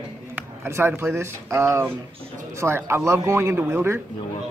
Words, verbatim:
I decided to play this. Um, so I, I love going into Wielder.